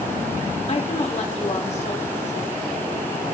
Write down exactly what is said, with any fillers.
I cannot let you off so easily.